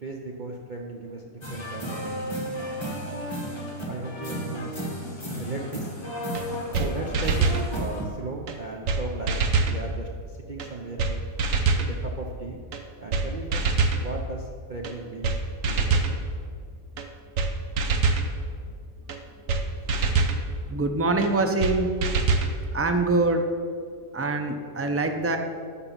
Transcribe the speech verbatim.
raise the course traveling give us different kind of I hope you get this. So let's take it uh, slow and soft like we are just sitting somewhere with a cup of tea and telling us what does traveling mean. Good morning, Wasim. I'm good, and I like that